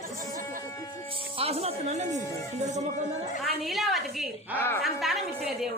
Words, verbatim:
ఆ నీలావతికి సంతానం ఇచ్చిన దేవుడు